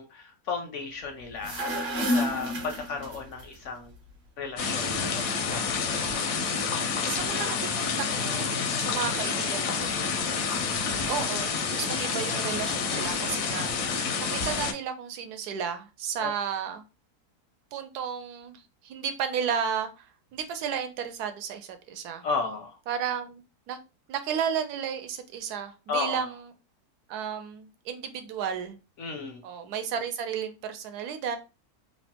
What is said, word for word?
foundation nila sa pagkakaroon ng isang relasyon. Gusto mo na nakikita ko sa mga kaibigan kasi oo, mas mag-iba yung relasyon nila kasi na nakita na nila kung sino sila sa puntong hindi pa nila hindi pa sila interesado sa isa't isa. Oo. Parang na, nakilala nila yung isa't isa Oo. bilang um, individual. Mm. Oh, may sari-sariling personalidad.